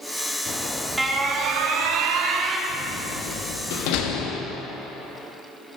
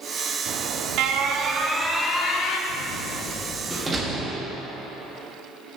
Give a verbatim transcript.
(no speech)